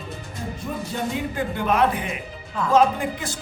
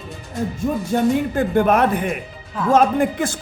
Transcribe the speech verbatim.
जो जमीन पे विवाद है हाँ। वो आपने किस